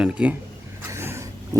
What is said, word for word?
దానికి